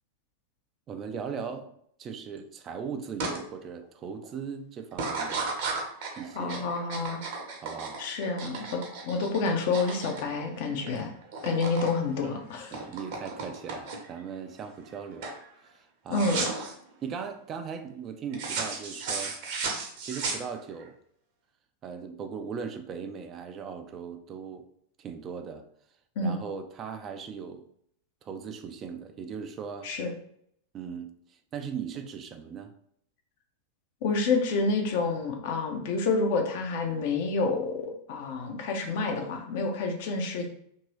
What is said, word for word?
我们聊聊就是财务自由或者投资这方面的一好些，好好，好不好？是我我都不敢说我是小白，感觉感觉你懂很多。啊，你太客气了，咱们相互交流啊。嗯你刚刚才我听你提到，就是说，其实葡萄酒，呃，不过无论是北美还是澳洲都挺多的，然嗯，后它还是有投资属性的，也就是说，是。嗯，但是你是指什么呢？我是指那种啊、比如说，如果他还没有啊、开始卖的话，没有开始正式